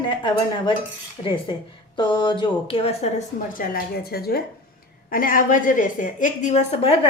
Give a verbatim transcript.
ને અવારનવાર રહેશે. તો જો કેવા સરસ મરચાં લાગે છે, જો અને આવા જ રહેશે. એક દિવસ બહાર